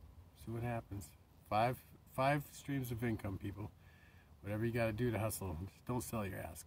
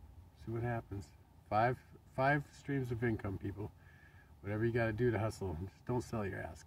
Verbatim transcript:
See what happens. Five, five streams of income, people. Whatever you got to do to hustle. Just don't sell your ass.